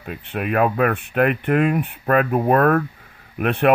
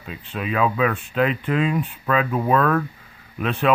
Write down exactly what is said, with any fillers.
So y'all better stay tuned, spread the word. Let's help